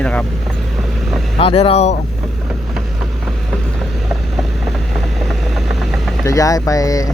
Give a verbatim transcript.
นะครับอ่ะเดี๋ยวเราจะย้ายไป